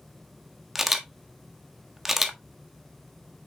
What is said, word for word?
(no speech)